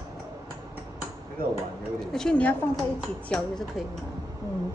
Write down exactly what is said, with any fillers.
这个碗有点。而且你要放在一起搅也是可以的。嗯。